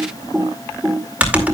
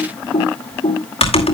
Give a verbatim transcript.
(no speech)